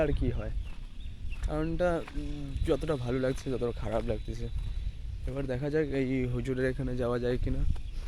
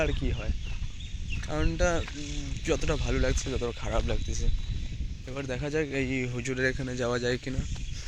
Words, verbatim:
আর কি হয়, কারণটা যতটা ভালো লাগছে ততটা খারাপ লাগতেছে। এবার দেখা যাক এই হুজুরের এখানে যাওয়া যায় কিনা।